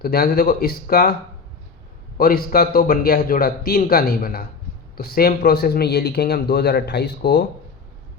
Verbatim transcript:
तो ध्यान से देखो, इसका और इसका तो बन गया है जोड़ा, तीन का नहीं बना। तो सेम प्रोसेस में ये लिखेंगे हम दो हज़ार अट्ठाईस को